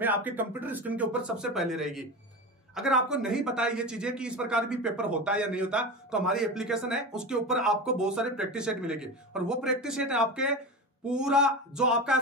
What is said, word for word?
में आपके computer screen के ऊपर सबसे पहले रहेगी। अगर आपको नहीं पता है ये चीजें कि इस प्रकार भी पेपर होता है या नहीं होता, तो हमारी एप्लीकेशन है, उसके ऊपर आपको बहुत सारे प्रैक्टिस सेट मिलेंगे और वो प्रैक्टिस सेट आपके पूरा जो आपका